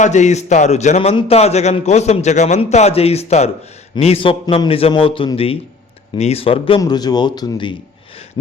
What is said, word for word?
జయిస్తారు, జనమంతా జగన్ కోసం జగమంతా జయిస్తారు. నీ స్వప్నం నిజమవుతుంది, నీ స్వర్గం రుజువవుతుంది.